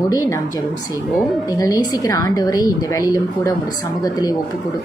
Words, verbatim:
நாம் ஜெபம் செய்வோம். நீங்கள் நேசிக்கிற ஆண்டவரை இந்த வேளையிலும் கூட உங்களுடைய சமூகத்திலே ஒப்பு கொடுக்கிறோம்.